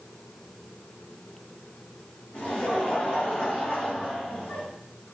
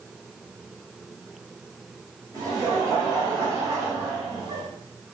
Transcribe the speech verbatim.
(no speech)